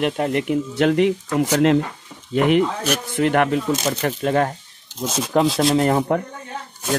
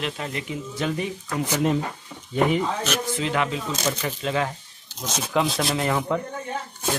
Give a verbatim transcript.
जाता है, लेकिन जल्दी कम करने में यही एक सुविधा बिल्कुल परफेक्ट लगा है, जो कि कम समय में यहाँ पर